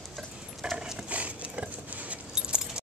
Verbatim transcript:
(no speech)